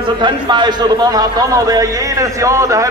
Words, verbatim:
Zum Tannenmeister, der Bernhard Donner, der jedes Jahr der